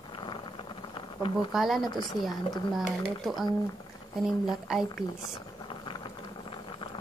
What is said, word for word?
Pabukala na to siya. Antod maluto ang kaning black eyed peas.